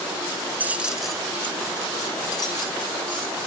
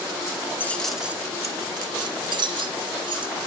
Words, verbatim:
(no speech)